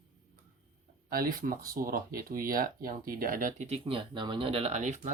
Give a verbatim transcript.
alif maksurah, yaitu ya yang tidak ada titiknya, namanya adalah alif